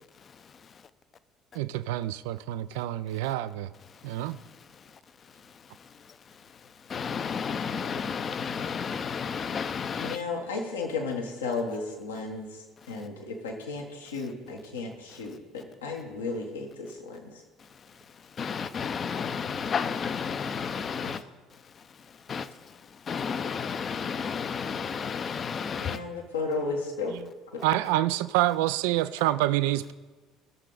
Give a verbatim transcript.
It depends what kind of calendar you have, you know? You know, I think I'm gonna sell this lens, and if I can't shoot, I can't shoot, but I really hate this lens. And the photo is still... I, I'm surprised. We'll see if Trump, I mean, he's